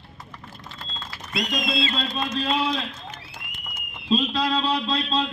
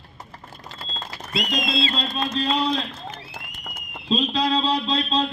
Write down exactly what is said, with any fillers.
Peddapalli bypass కావాలి, Sultanabad bypass